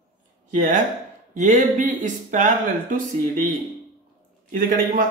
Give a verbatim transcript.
Here A B is parallel to C D. இது கிடைக்குமா?